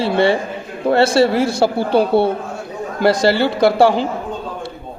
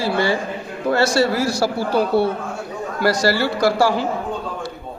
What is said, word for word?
में, तो ऐसे वीर सपूतों को मैं सैल्यूट करता हूं।